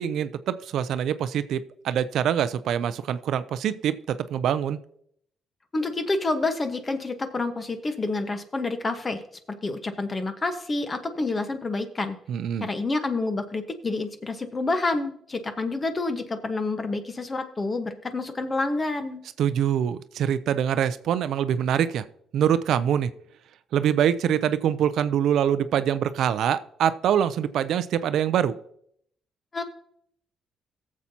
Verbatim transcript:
Ingin tetap suasananya positif, ada cara nggak supaya masukan kurang positif tetap ngebangun? Untuk itu coba sajikan cerita kurang positif dengan respon dari kafe, seperti ucapan terima kasih atau penjelasan perbaikan. Mhm. Cara ini akan mengubah kritik jadi inspirasi perubahan. Ceritakan juga tuh jika pernah memperbaiki sesuatu berkat masukan pelanggan. Setuju, cerita dengan respon emang lebih menarik ya? Menurut kamu nih, lebih baik cerita dikumpulkan dulu lalu dipajang berkala atau langsung dipajang setiap ada yang baru?